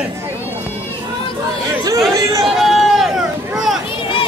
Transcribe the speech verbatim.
Two heroes!